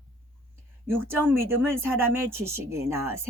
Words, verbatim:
육적 믿음은 사람의 지식이나